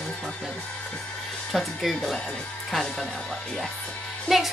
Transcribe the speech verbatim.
with my friend. Tried to Google it and it kind of got it out like, yeah. Next